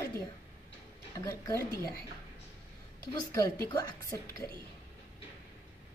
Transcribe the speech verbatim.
कर दिया, अगर कर दिया है तो उस गलती को एक्सेप्ट करिए।